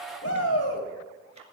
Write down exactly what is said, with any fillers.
(no speech)